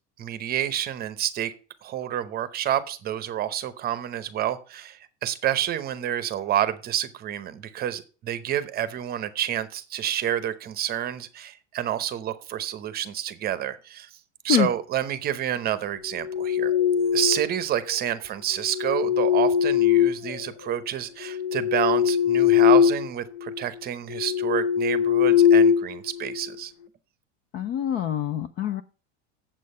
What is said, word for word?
Mediation and stakeholder workshops, those are also common as well, especially when there's a lot of disagreement because they give everyone a chance to share their concerns and also look for solutions together. Hmm. So let me give you another example here. Cities like San Francisco, they'll often use these approaches to balance new housing with protecting historic neighborhoods and green spaces. Oh, all right.